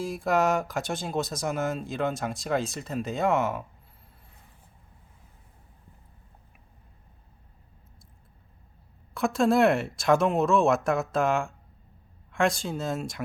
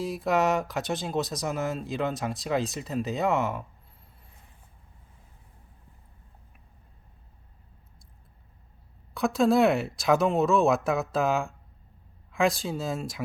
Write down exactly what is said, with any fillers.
전기가 갖춰진 곳에서는 이런 장치가 있을 텐데요. 커튼을 자동으로 왔다 갔다 할 수 있는 장치